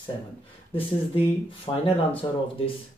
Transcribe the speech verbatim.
seven. This is the final answer of this